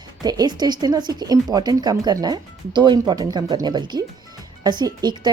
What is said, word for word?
ਤੇ ਇਸ ਸਟੇਜ 'ਤੇ ਨਾ ਅਸੀਂ ਇੱਕ ਇੰਪੋਰਟੈਂਟ ਕੰਮ ਕਰਨਾ ਹੈ, ਦੋ ਇੰਪੋਰਟੈਂਟ ਕੰਮ ਕਰਨੇ ਬਲਕਿ ਅਸੀਂ ਇੱਕ ਤਾਂ